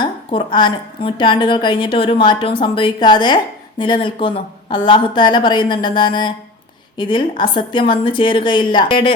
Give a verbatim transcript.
ഖുർആൻ നൂറ്റാണ്ടുകൾ കഴിഞ്ഞിട്ട് ഒരു മാറ്റവും സംഭവിക്കാതെ നിലനിൽക്കുന്നു. അല്ലാഹു തആല പറയുന്നുണ്ട് എന്താണ്? ഇതിൽ അസത്യം വന്നു ചേരുകയില്ല.